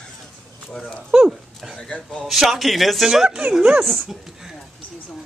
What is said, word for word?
But, uh, Shocking, isn't it? Shocking, yes.